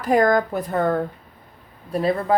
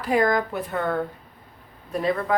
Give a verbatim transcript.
pair up with her than everybody